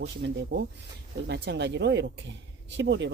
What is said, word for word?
보시면 되고, 여기 마찬가지로 이렇게 십오리로